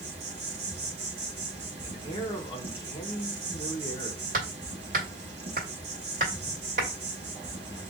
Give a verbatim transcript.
An air of uncanny familiarity.